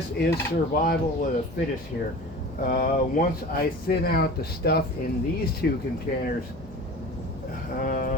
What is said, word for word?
This is survival of the fittest here. Uh, once I thin out the stuff in these two containers, uh,